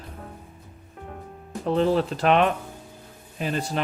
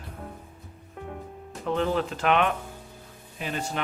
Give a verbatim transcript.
a little at the top, and it's not